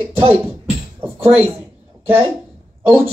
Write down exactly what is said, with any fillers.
type of crazy, okay? O G